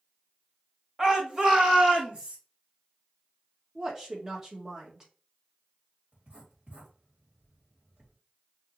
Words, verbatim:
Advance! What should not you mind?